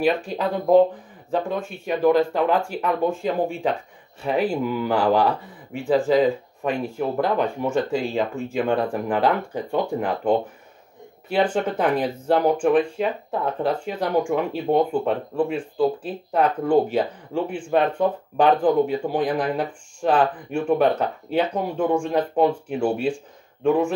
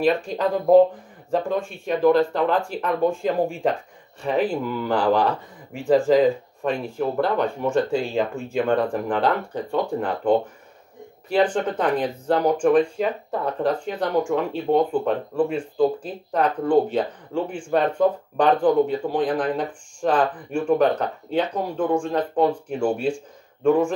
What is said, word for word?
albo zaprosić się do restauracji, albo się mówi tak: hej mała, widzę, że fajnie się ubrałaś, może ty i ja pójdziemy razem na randkę, co ty na to? Pierwsze pytanie, zamoczyłeś się? Tak, raz się zamoczyłam i było super. Lubisz stópki? Tak, lubię. Lubisz Wersow? Bardzo lubię, to moja najlepsza youtuberka. Jaką drużynę z Polski lubisz? Drużynę